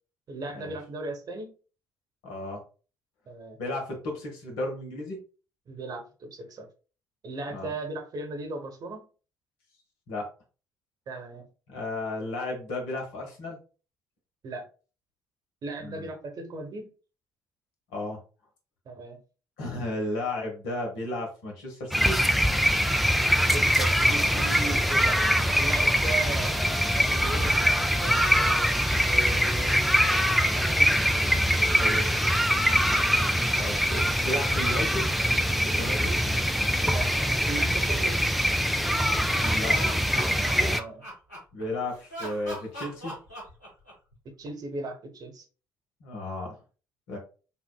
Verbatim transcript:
اللاعب ده بيلعب في ماشي. الدوري الاسباني. اه تمام. بيلعب في التوب ستة في الدوري الانجليزي. بيلعب في التوب ستة. اللاعب اه ده بيلعب في ريال مدريد وبرشلونة. لا. تمام. آه، اللاعب ده بيلعب في ارسنال. لا. اللاعب ده مم. بيلعب في اتلتيكو مدريد. اه تمام. اللاعب ده بيلعب في مانشستر سيتي. مانشستر سيتي كده. اللاعب ده بيلعب في اليونايتد. لا. لا. بيلعب في في تشيلسي. في تشيلسي. بيلعب في تشيلسي. اه